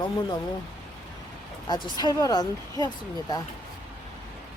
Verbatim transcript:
너무너무 아주 살벌한 해였습니다.